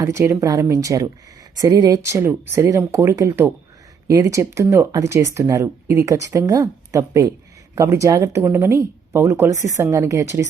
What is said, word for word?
అది చేయడం ప్రారంభించారు. శరీరేచ్ఛలు, శరీరం కోరికలతో ఏది చెప్తుందో అది చేస్తున్నారు. ఇది ఖచ్చితంగా తప్పే. కాబట్టి జాగ్రత్తగా ఉండమని పౌలు కొలస్సీ సంఘానికి హెచ్చరిస్తున్నారు.